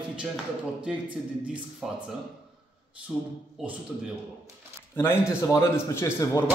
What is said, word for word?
eficientă protecție de disc față sub o sută de euro. Înainte să vă arăt despre ce este vorba,